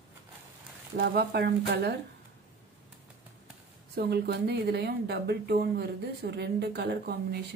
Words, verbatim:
லவா பழம் colour. So உங்களுக்கு வந்து இதுலயும் டபுள் டோன் வருது. ஸோ ரெண்டு கலர் காம்பினேஷன்